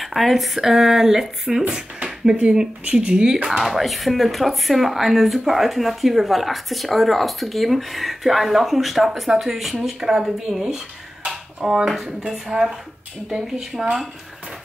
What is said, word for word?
als äh, letztens mit den T G, aber ich finde trotzdem eine super Alternative, weil achtzig Euro auszugeben für einen Lockenstab ist natürlich nicht gerade wenig. Und deshalb denke ich mal,